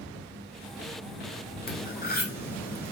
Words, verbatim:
(no speech)